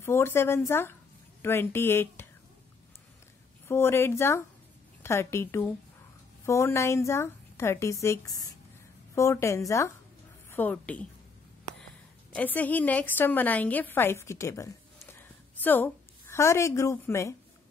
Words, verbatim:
Four seven ज़ा twenty eight, four eight ज़ा thirty two, four nine ज़ा thirty six, four ten ज़ा forty. ऐसे ही नेक्स्ट हम बनाएंगे फाइव की टेबल। सो so, हर एक ग्रुप में